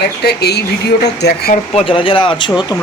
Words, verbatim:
একটা এই ভিডিওটা দেখার পর যারা যারা আছো তোমরা